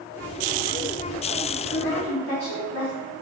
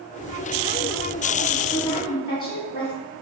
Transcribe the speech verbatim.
Confession